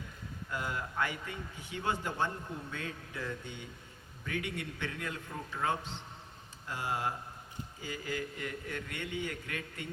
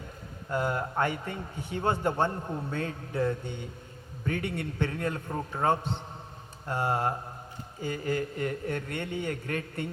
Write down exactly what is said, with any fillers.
Uh, I think he was the one who made uh, the breeding in perennial fruit crops uh, a, a, a, a really a great thing.